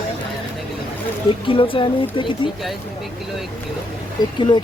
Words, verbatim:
एक किलोचं आहे आणि ते किती? चाळीस रुपये किलो एक किलो एक किलो